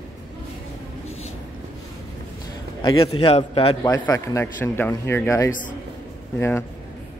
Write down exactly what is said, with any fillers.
I guess we have bad Wi-Fi connection down here, guys. Yeah.